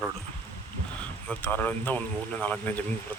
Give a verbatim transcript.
Road ತಾರವಾಡದಿಂದ ಒಂದು ಮೂರನೇ ನಾಲ್ಕನೇ ಜಮೀನು ಬರುತ್ತೆ.